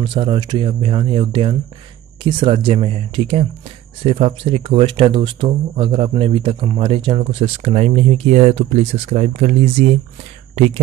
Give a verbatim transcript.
कौन सा राष्ट्रीय अभियान या उद्यान किस राज्य में है। ठीक है, सिर्फ आपसे रिक्वेस्ट है दोस्तों, अगर आपने अभी तक हमारे चैनल को सब्सक्राइब नहीं किया है तो प्लीज़ सब्सक्राइब कर लीजिए। ठीक है।